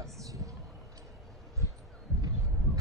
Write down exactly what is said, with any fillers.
আসছি।